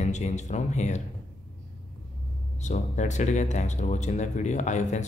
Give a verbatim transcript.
and change from here. So that's it guys, thanks for watching the video. I hope